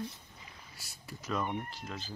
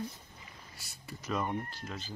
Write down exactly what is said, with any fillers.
C'était clairement qu'il a gêné.